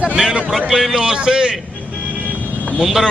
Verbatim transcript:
నేను ప్రొక్లైన్ లో వస్తే ముందర